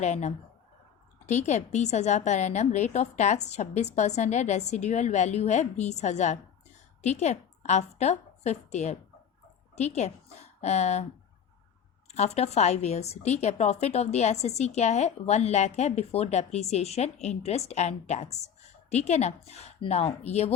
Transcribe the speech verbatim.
Annum, ठीक है, बीस हज़ार per annum. Rate of tax छब्बीस परसेंट है, रेसिडुअल वैल्यू है बीस हज़ार, ठीक है, आफ्टर फिफ्थ ईयर, ठीक है, आफ्टर फाइव ईयर्स, ठीक है। प्रॉफिट ऑफ द एसएससी क्या है, वन लाख है before depreciation, interest and tax, ठीक है ना। नाउ ये वो